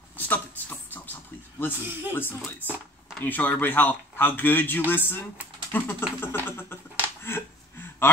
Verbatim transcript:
Stop it. Stop, stop, stop, please. Listen, listen, please. Can you show everybody how, how good you listen?